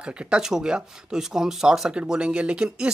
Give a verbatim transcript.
करके टच हो गया तो इसको हम शॉर्ट सर्किट बोलेंगे। लेकिन इस